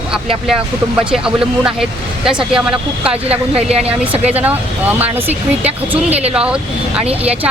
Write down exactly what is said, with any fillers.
आपल्या आपल्या कुटुंबाचे अवलंबून आहेत, त्यासाठी आम्हाला खूप काळजी लागून राहिली आणि आम्ही सगळेजण मानसिकरित्या खचून गेलेलो आहोत आणि याच्या